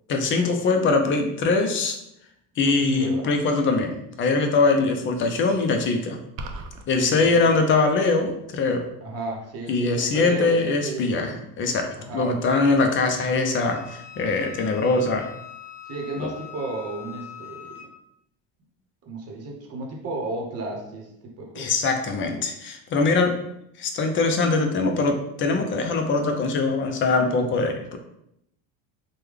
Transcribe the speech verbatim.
el cinco fue para Play tres y Play cuatro también. Ahí era que estaba el Fortachón y la chica. El seis era donde estaba Leo, creo. Ajá, sí, y el siete es Villaje, exacto. Ajá. Donde están en la casa esa eh, tenebrosa. Sí, que es más tipo un este. ¿Cómo se dice? Pues como tipo Outlast y ese tipo de cosas. Exactamente. Pero mira, está interesante este tema, pero tenemos que dejarlo por otra canción, avanzar un poco de.